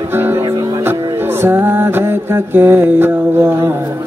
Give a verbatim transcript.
さあ出かけよう